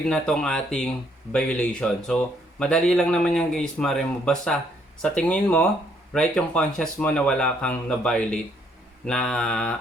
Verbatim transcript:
na tong ating violation. So, madali lang naman yan guys, ma-remove. Basta, sa tingin mo, right yung conscious mo na wala kang na-violate na